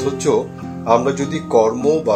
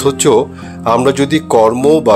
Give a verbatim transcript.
অথচ আমরা যদি কর্ম বা